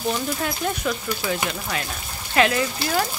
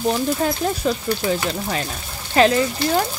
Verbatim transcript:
বন্ধু থাকলে শত্রু প্রয়োজন হয় না। Hello everyone,